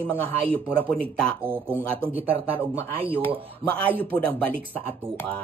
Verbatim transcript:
mga hayop mura po nig tao kung atong gitartan og maayo, maayo po ang balik sa atua.